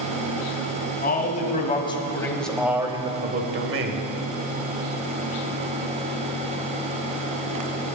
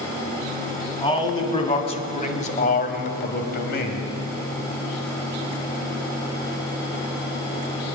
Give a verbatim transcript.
All LibriVox recordings are in the public domain.